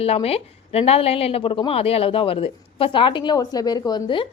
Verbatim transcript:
எல்லாமே ரெண்டாவது லைனில் என்ன போட்டுக்கோமோ அதே அளவு தான் வருது. இப்போ ஸ்டார்டிங்கில் ஒரு சில பேருக்கு வந்து